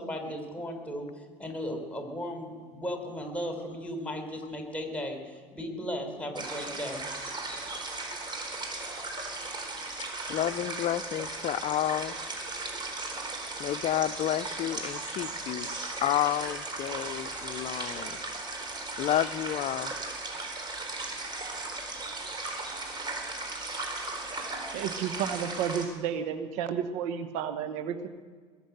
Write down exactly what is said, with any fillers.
somebody is going through, and a, a warm welcome and love from you might just make their day. Be blessed. Have a great day. Love and blessings to all. May God bless you and keep you all day long. Love you all. Thank you, Father, for this day that we come before you, Father, and every